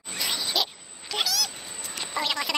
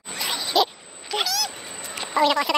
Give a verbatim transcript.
Pauwi na po sa